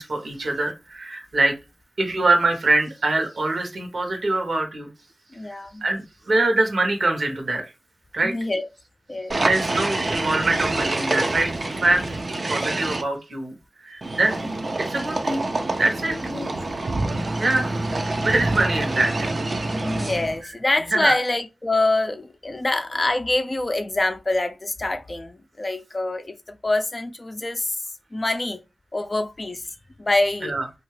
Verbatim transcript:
for each other. Like, if you are my friend, I'll always think positive about you. Yeah. And where does money comes into that, right? Yes. There Yes. is no involvement of money in that, right? If I am thinking positive about you, then it's a good thing. That's it. Yeah. Where is money in that? Yes, that's Yeah. why like uh, in the I gave you example at the starting. Like uh, if the person chooses money over peace by Yeah.